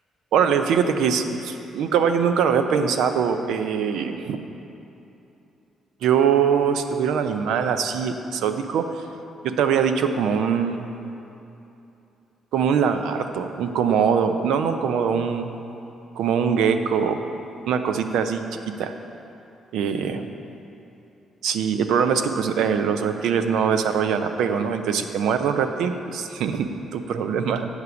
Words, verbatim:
Órale, fíjate que es- un caballo nunca lo había pensado. Eh, yo, si tuviera un animal así exótico, yo te habría dicho como un, como un lagarto, un komodo, no, no un komodo, un, como un gecko, una cosita así chiquita. Eh, sí, el problema es que pues, eh, los reptiles no desarrollan apego, ¿no? Entonces, si te muerde un reptil, pues tu problema.